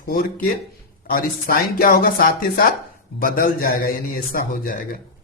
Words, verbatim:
Four के, और इस साइन क्या होगा साथ ही साथ बदल जाएगा, यानी ऐसा हो जाएगा।